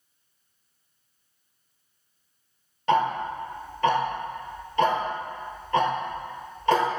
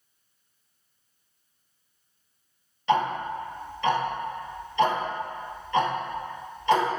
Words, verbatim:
(no speech)